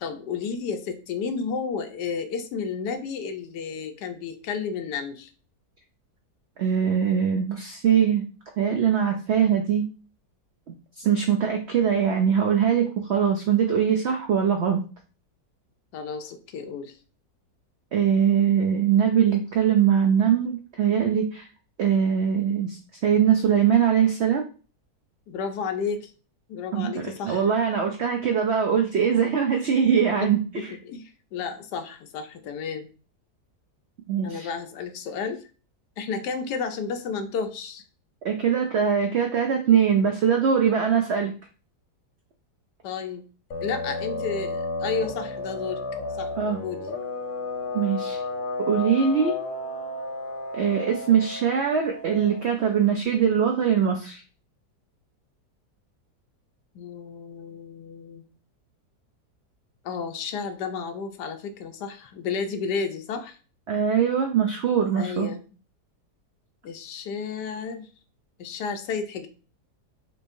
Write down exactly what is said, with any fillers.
طب قولي لي يا ستي، مين هو آه، اسم النبي اللي كان بيكلم النمل؟ أه بصي، اللي انا عارفاها دي بس مش متأكدة، يعني هقولها لك وخلاص وانت تقولي لي صح ولا غلط. خلاص اوكي قولي. أه النبي اللي اتكلم مع النمل تهيألي أه سيدنا سليمان عليه السلام. برافو عليكي، برافو عليكي صح. والله انا قلتها كده بقى وقلت ايه زي ما تيجي يعني. لا صح صح تمام. انا بقى ماشي. هسألك سؤال. احنا كام كده عشان بس ما نتوهش؟ آه، كده تا- كده تلاتة اتنين، بس ده دوري بقى انا اسألك. طيب لا انت، ايوه صح ده دورك صح اه قولي. ماشي. قوليلي آه، اسم الشاعر اللي كتب النشيد الوطني المصري. مم، اه الشعر ده معروف على فكرة، صح بلادي بلادي صح. ايوه مشهور مشهور. ايوه الشاعر، الشاعر سيد حجاب.